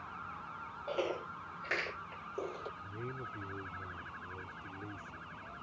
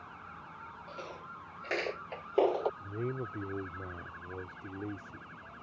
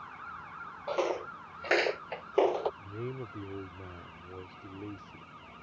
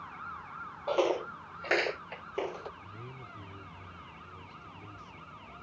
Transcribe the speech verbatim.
The name of the old man was De Lacy.